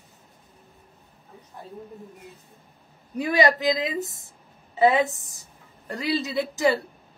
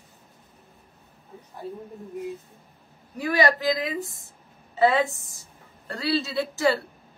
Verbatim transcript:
New appearance as real director